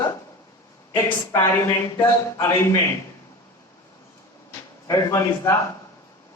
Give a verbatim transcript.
experimental arrangement. Third one is the